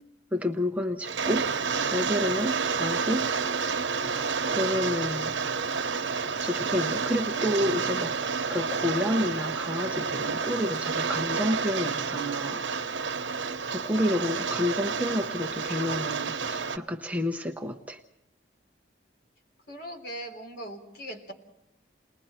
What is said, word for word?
이렇게 물건을 짚고 날개로만 나고 그러면 진짜 좋겠는데. 그리고 또 이제 막 그 고양이나 강아지들이 꼬리로 되게 감정 표현이 있잖아. 그 꼬리로 감정 표현 같은 것도 되면 약간 재밌을 것 같아. 그러게 뭔가 웃기겠다.